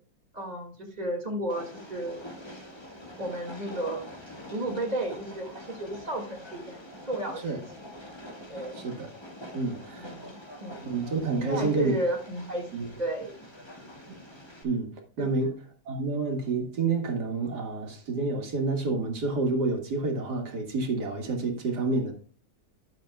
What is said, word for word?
嗯，就是中国，就是我们那个祖祖辈辈，就是还是觉得孝顺是一件很重要的事是，情。对，是的，嗯嗯，嗯，真的很开今天还心跟你，是很开心，对，嗯，那没啊，没问题。今天可能啊时间有限，但是我们之后如果有机会的话，可以继续聊一下这这方面的。